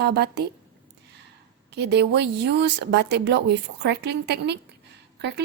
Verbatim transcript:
batik. Okay, they will use batik block with crackling technique.